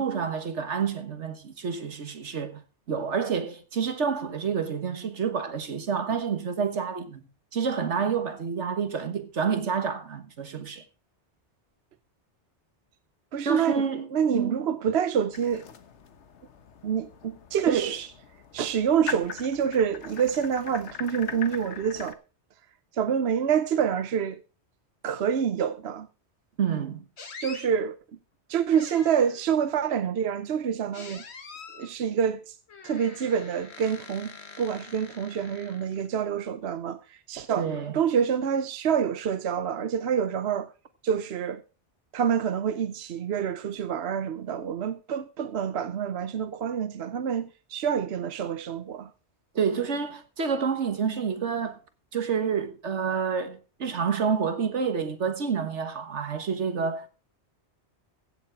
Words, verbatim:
路上的这个安全的问题，确确实实是有。而且其实政府的这个决定是只管了学校，但是你说在家里呢，其实很大又把这个压力转给转给家长了，你说是不是？不是，那那你如果不带手机，你这个使使用手机就是一个现代化的通讯工具，我觉得小小朋友们应该基本上是可以有的。嗯，就是就是现在社会发展成这样，就是相当于是一个特别基本的跟同不管是跟同学还是什么的一个交流手段嘛。小中学生他需要有社交了，而且他有时候就是他们可能会一起约着出去玩啊什么的，我们不不能把他们完全的框定起来，他们需要一定的社会生活。对，就是这个东西已经是一个就是呃日常生活必备的一个技能也好啊，还是这个